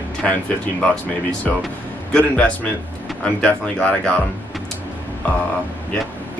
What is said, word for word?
ten, fifteen bucks maybe. So good investment. I'm definitely glad I got them. Uh, yeah.